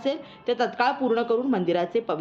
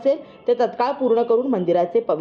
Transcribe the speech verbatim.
असेल ते तत्काळ पूर्ण करून मंदिराचे